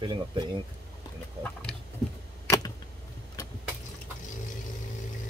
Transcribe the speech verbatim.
filling of the ink in the cartridge.